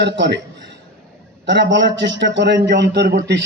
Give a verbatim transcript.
করে। তারা বলার চেষ্টা করেন যে অন্তর্বর্তী